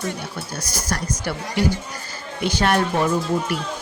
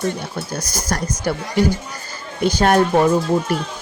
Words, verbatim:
তো দেখো জাস্ট সাইজটা বোটিং, বিশাল বড় বোটিং।